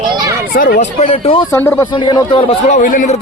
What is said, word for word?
sir Hosapete to Sandur bus stand ಏನು ಹೋಗ್ತಾವಲ್ಲ ಬಸ್ಗಳು ಇಲ್ಲೇ